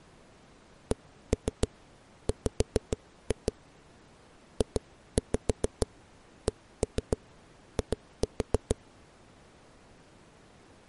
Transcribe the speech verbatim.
(no speech)